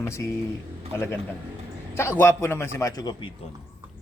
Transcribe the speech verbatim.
Si Malagandang. Tsaka gwapo naman si Macho Guapiton.